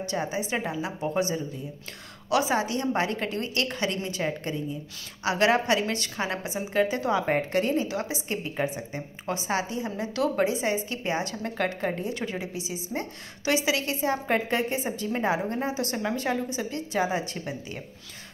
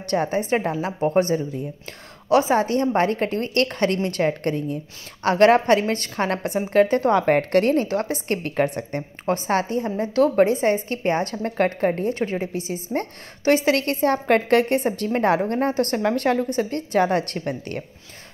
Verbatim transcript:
चाहता है, इसलिए डालना बहुत ज़रूरी है। और साथ ही हम बारीक कटी हुई एक हरी मिर्च ऐड करेंगे। अगर आप हरी मिर्च खाना पसंद करते हैं तो आप ऐड करिए, नहीं तो आप स्किप भी कर सकते हैं। और साथ ही हमने दो बड़े साइज़ की प्याज हमने कट कर ली है छोटे छोटे पीसेस में। तो इस तरीके से आप कट करके सब्जी में डालोगे ना तो शिमला मिर्च आलू की सब्ज़ी ज़्यादा अच्छी बनती है।